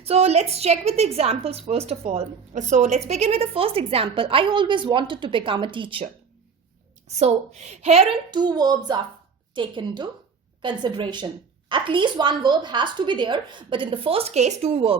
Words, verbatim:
So let's check with the examples first of all. So let's begin with the first example. I always wanted to become a teacher. So herein two verbs are taken into consideration. At least one verb has to be there, but in the first case, two verbs.